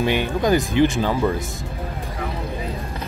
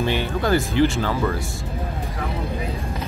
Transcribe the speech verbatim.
Me, look at these huge numbers.